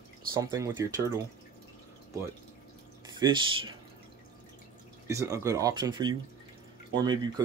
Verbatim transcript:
something with your turtle, but fish isn't a good option for you, or maybe because